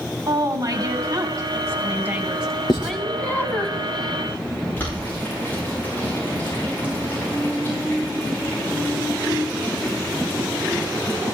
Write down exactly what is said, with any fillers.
Oh, my dear Count, exclaimed Danglars, I never...